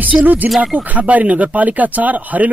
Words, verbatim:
सेलु जिल्लाको खापबारी नगरपालिका चार हरेलो